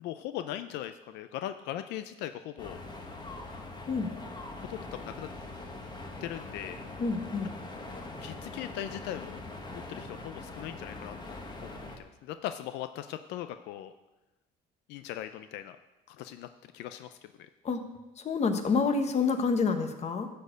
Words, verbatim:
もうほぼないんじゃないすかね。ガラガラケー自体がほぼうん。ほとんど多分なくなってるんで、うんうん。キッズ携帯自体を持ってる人はほぼ少ないんじゃないかなと思ってます。だったらスマホ渡しちゃった方がこう、いいんじゃないのみたいな形になってる気がしますけどね。あ、そうなんですか。周りそんな感じなんですか？